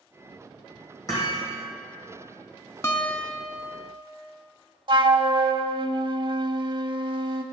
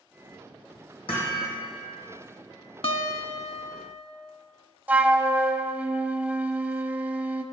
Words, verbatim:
(no speech)